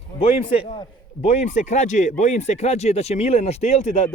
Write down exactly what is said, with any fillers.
Bojim se, bojim se krađe, bojim se krađe da će Mile našteliti da